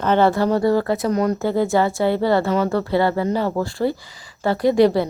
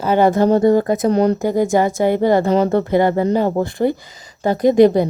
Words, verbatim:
আর রাধা মাধবের কাছে মন থেকে যা চাইবে রাধা মাধব ফেরাবেন না, অবশ্যই তাকে দেবেন।